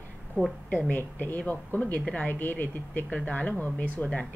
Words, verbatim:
කොට්ට මෙට්ට ඒව ඔක්කොම ගෙදර අයගේ රෙදිත් එක්කලා දාලා මේ සුවදාන